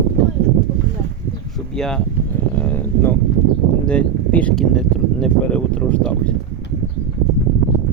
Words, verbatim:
щоб я ну, не, пішки не, не переутруждався.